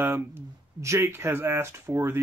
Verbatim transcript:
Um, Jake has asked for the